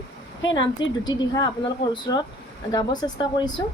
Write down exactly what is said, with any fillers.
সেই নামটিৰ দুটি দিহা আপোনালোকৰ ওচৰত গাব চেষ্টা কৰিছোঁ।